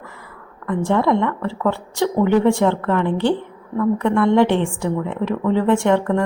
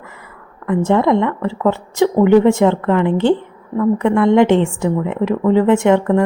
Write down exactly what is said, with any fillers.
അഞ്ചാറല്ല ഒരു കുറച്ച് ഉലുവ ചേർക്കുകയാണെങ്കിൽ നമുക്ക് നല്ല ടേസ്റ്റും കൂടെ. ഒരു ഉലുവ ചേർക്കുന്നത്